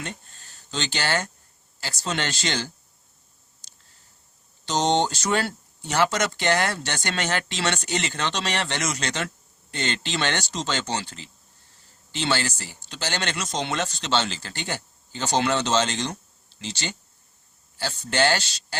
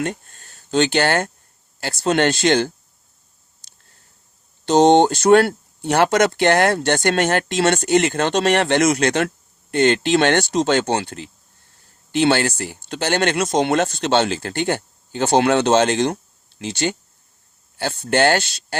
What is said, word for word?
तो ये क्या है, एक्सपोनेंशियल। तो स्टूडेंट यहाँ पर अब क्या है, जैसे मैं यहाँ टी माइनस ए लिख रहा हूँ तो मैं यहाँ वैल्यू लिख लेता हूँ T minus two pi upon three T minus ए। तो पहले मैं लिख लूँ फॉर्मूला, फिर उसके बाद लिखते हैं, ठीक है। एक फॉर्मूला मैं दोबारा लिख दूँ नीचे, एफ डैश